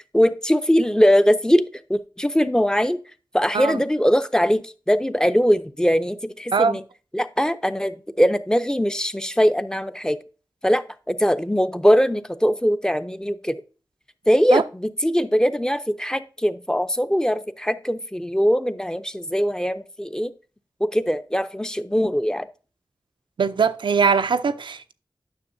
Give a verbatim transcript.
وتشوفي الغسيل وتشوفي المواعين، فاحيانا ده اه بيبقى ضغط عليكي، ده بيبقى لود، يعني انت بتحسي اه ان لا، انا انا دماغي مش مش فايقه ان اعمل حاجه، فلا انت مجبره انك هتقفي وتعملي وكده. فهي صح. بتيجي البني ادم يعرف يتحكم في اعصابه، ويعرف يتحكم في اليوم ان هيمشي ازاي وهيعمل فيه ايه وكده، يعرف يمشي اموره يعني. بالظبط، هي على حسب